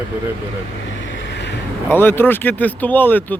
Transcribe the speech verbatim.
Риби, риби, риби. Але трошки тестували тут.